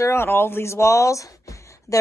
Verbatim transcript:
on all of these walls.